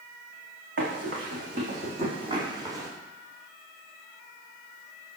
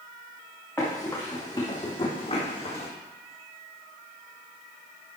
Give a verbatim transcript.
(no speech)